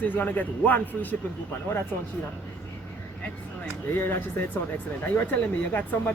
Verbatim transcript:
She's going to get one free shipping coupon. Oh, that sounds, Sheena? Excellent. You hear that? She said it sounds excellent. And you were telling me you got somebody